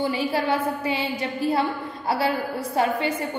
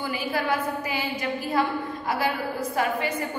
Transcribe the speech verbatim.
तो नहीं करवा सकते हैं। जबकि हम अगर सरफेस से